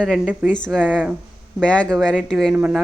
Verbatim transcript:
ரெண்டு piece back variety வேணுமன்னா